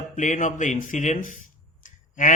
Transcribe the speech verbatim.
plane of the incidence